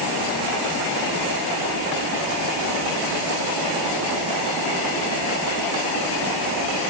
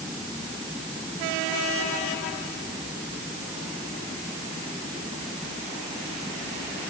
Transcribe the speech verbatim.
(no speech)